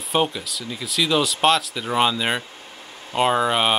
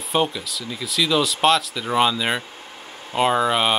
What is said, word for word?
focus. And you can see those spots that are on there are uh,